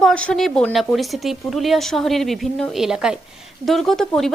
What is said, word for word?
বর্ষণে বন্যা পরিস্থিতি পুরুলিয়া শহরের বিভিন্ন এলাকায় দুর্গত পরিবার